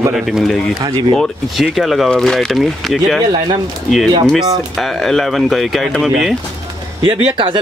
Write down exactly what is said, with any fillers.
Variety मिल जाएगी। हाँ जी। और ये क्या लगा हुआ है भैया आइटम? ये ये क्या है? ये मिस इलेवन का क्या आइटम है ये? ये भैया काजल